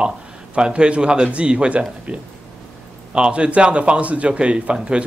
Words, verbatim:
好，反推出它的 z 会在哪边啊？所以这样的方式就可以反推出